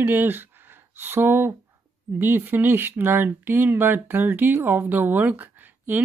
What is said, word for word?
days, so we finished nineteen by thirty of the work in